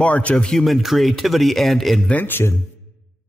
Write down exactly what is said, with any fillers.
march of human creativity and invention.